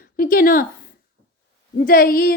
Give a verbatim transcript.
그러니까는 이제 이